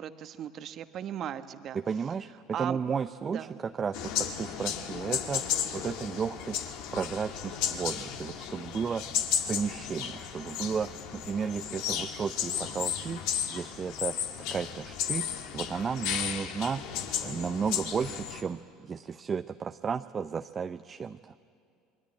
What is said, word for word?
который ты смотришь. Я понимаю тебя. Ты понимаешь? Поэтому А, мой да. случай, как раз, вот как ты спросила, это вот эта легкость, прозрачность воздуха, вот чтобы было помещение, чтобы было, например, если это высокие потолки, если это какая-то штырь, вот она мне нужна намного больше, чем если все это пространство заставить чем-то.